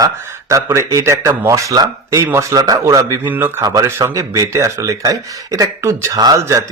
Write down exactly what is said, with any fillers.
তারপরে এটা একটা মশলা, এই মশলাটা ওরা বিভিন্ন খাবারের সঙ্গে বেটে আসলে খায়। এটা একটু ঝাল জাতীয়।